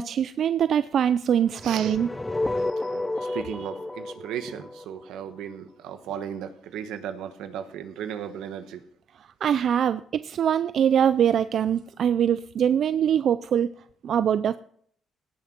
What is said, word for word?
Achievement that I find so inspiring. Speaking of inspiration, so have been uh, following the recent advancement of in renewable energy. I have. It's one area where I can I will genuinely hopeful about the